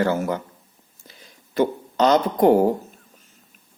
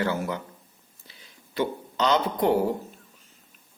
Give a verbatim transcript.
रहूँगा। तो आपको